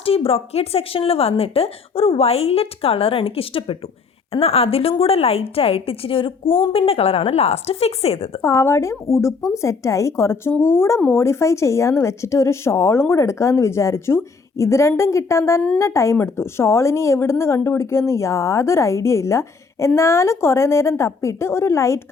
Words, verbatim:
ഈ ബ്രൊക്കേഡ് സെക്ഷനിൽ വന്നിട്ട് ഒരു വയലറ്റ് കളർ എനിക്ക് ഇഷ്ടപ്പെട്ടു. എന്നാൽ അതിലും കൂടെ ലൈറ്റായിട്ട് ഇച്ചിരി ഒരു കൂമ്പിൻ്റെ കളറാണ് ലാസ്റ്റ് ഫിക്സ് ചെയ്തത്. പാവാടയും ഉടുപ്പും സെറ്റായി. കുറച്ചും കൂടെ മോഡിഫൈ ചെയ്യാമെന്ന് വെച്ചിട്ട് ഒരു ഷോളും കൂടെ എടുക്കാമെന്ന് വിചാരിച്ചു. ഇത് രണ്ടും കിട്ടാൻ തന്നെ ടൈം എടുത്തു. ഷോളിനി എവിടുന്ന് കണ്ടുപിടിക്കുമെന്ന് യാതൊരു ഐഡിയ ഇല്ല. എന്നാലും കുറേ നേരം തപ്പിയിട്ട് ഒരു ലൈറ്റ്